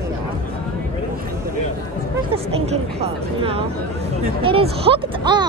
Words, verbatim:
Where's the stinking quote? No. It is hooked on.